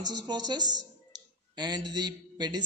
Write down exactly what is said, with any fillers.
process and the pedicel